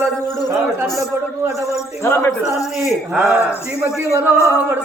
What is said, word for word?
కళ్ళ కొడుకు అటువంటి చీమకి వలో